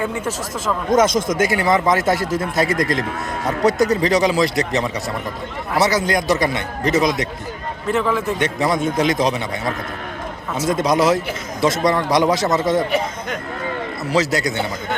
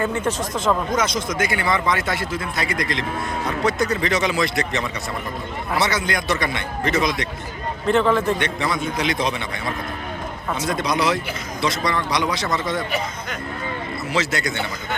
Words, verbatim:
এমনিতে সুস্থ সবল পুরা সুস্থ দেখে নিবি আমার বাড়িতে আসি দুই দিন থাকি দেখে নিবি আর প্রত্যেকদিন ভিডিও কলে মহিষ দেখবি আমার কাছে আমার কথা আমার কাছে নেওয়ার দরকার নাই ভিডিও কলে দেখবি ভিডিও কলে দেখবি আমার নিতে হবে না ভাই আমার কথা আমি যদি ভালো হই দর্শক আমাকে ভালোবাসে আমার কথা মহিষ দেখে দেন আমার কথা